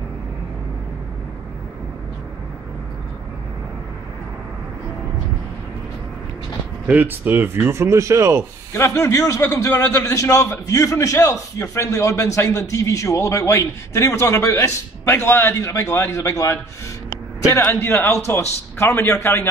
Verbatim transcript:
It's the View from the Shelf. Good afternoon, viewers. Welcome to another edition of View from the Shelf, your friendly Oddbin Silent T V show all about wine. Today we're talking about this big lad. He's a big lad. He's a big lad. Tena Andina Altos. Carmen, you're carrying